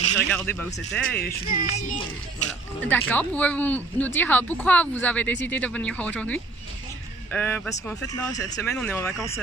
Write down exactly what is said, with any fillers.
J'ai regardé bah, où c'était et je suis venue ici. Voilà. D'accord, pouvez-vous nous dire pourquoi vous avez décidé de venir aujourd'hui? euh, Parce qu'en fait là, cette semaine, on est en vacances